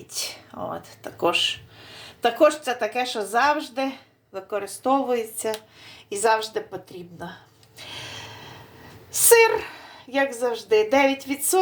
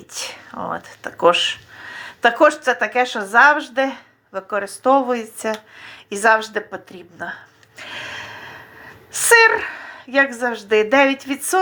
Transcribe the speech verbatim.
От, також, також це таке, що завжди використовується і завжди потрібно. Сир, як завжди, дев'ять відсотків.